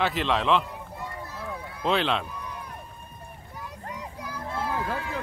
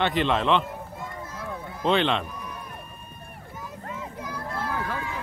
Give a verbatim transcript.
Aqui lá, ó. Oi, lá.